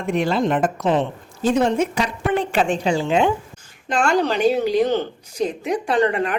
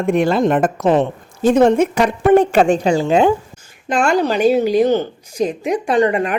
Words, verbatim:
மாதிரியெல்லாம் நடக்கும். இது வந்து கற்பனை கதைகள்ங்க. நாலு மனைவிங்களையும் சேர்த்து தன்னோட நாட்டு